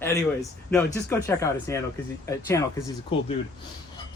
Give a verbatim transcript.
Anyways, no, just go check out his channel because he, uh, channel because he's a cool dude.